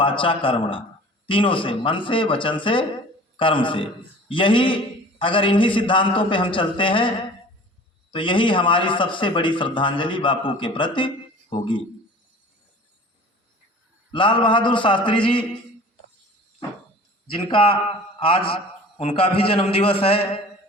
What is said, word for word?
वाचा कर्मणा, तीनों से, मन से, वचन से, कर्म से। यही अगर इन्हीं सिद्धांतों पे हम चलते हैं तो यही हमारी सबसे बड़ी श्रद्धांजलि बापू के प्रति होगी। लाल बहादुर शास्त्री जी, जिनका आज उनका भी जन्म दिवस है,